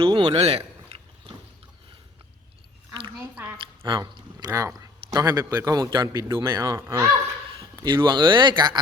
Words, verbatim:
รู้หมดแล้วแหละอ้าวให้ฟ้าอ้าวอ้าวต้องให้ไปเปิดกล้องวงจรปิดดูไหมอ้าวอ้าวอีหลวงเอ้ยกะ